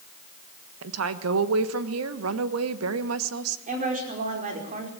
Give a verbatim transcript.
Can't I go away from here, run away, bury myself? Ambrose come along by the corn.